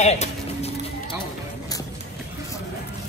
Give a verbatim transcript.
है।